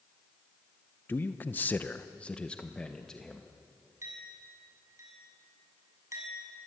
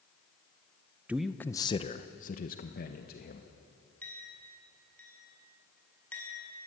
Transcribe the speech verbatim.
"Do you consider," said his companion to him,